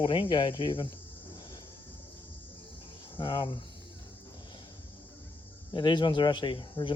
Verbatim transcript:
fourteen gauge even. Um, yeah, these ones are actually originally